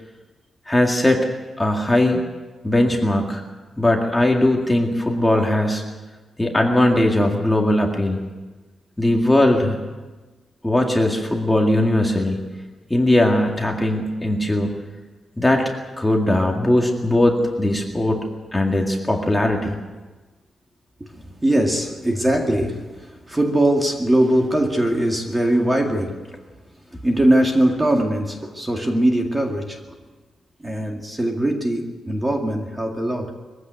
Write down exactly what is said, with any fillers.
has set a high benchmark, but I do think football has the advantage of global appeal. The world watches football universally. India tapping into that could uh, boost both the sport and its popularity. Yes, exactly. Football's global culture is very vibrant. International tournaments, social media coverage, and celebrity involvement help a lot.